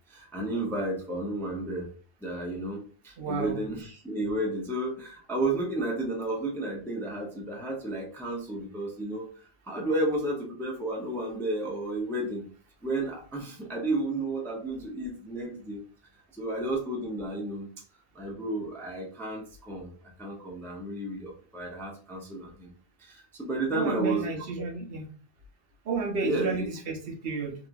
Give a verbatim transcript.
an invite for Onumwambe that you know a Wow. wedding a wedding. So I was looking at it and I was looking at things I had to that I had to like cancel because you know how do I even start to prepare for an Owambe or a wedding when I didn't even know what I'm going to eat the next day. So I just told him that you know my bro I can't come I can't come that I'm really really occupied. I had to cancel on him. So by the time I Owambe was now is usually yeah. Owambe is yeah usually this festive period.